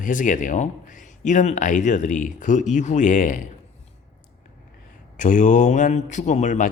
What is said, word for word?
해석해야 돼요. 이런 아이디어들이 그 이후에 조용한 죽음을 맞이